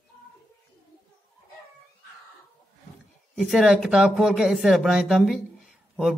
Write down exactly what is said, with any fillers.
इस तरह किताब खोल के इस तरह बनाए तम भी और